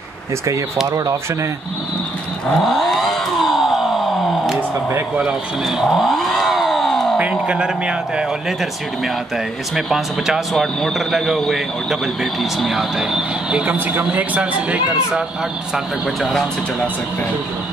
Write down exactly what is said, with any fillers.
इसका ये forward option है, ये इसका बैक वाला ऑप्शन है, पेंट कलर में आता है और लेदर सीट में आता है। इसमें पाँच सौ पचास वाट मोटर लगा हुए है और डबल बैटरी इसमें आता है। ये कम से कम एक साल से लेकर सात आठ साल तक बच्चा आराम से चला सकता है।